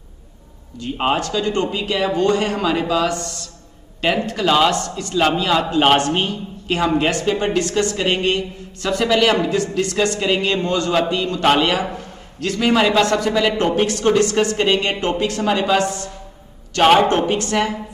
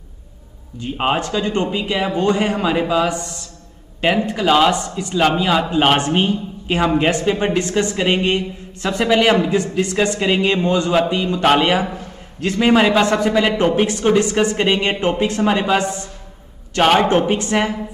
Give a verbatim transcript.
जी आज का जो टॉपिक है वो है हमारे पास टेंथ क्लास इस्लामियात लाजमी के हम गेस्ट पेपर डिस्कस करेंगे। सबसे पहले हम डिस्कस करेंगे मौज़ूआती मुतालिया, जिसमें हमारे पास सबसे पहले टॉपिक्स को डिस्कस करेंगे। टॉपिक्स हमारे पास चार टॉपिक्स हैं।